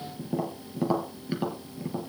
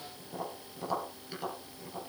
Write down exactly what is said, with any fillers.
(no speech)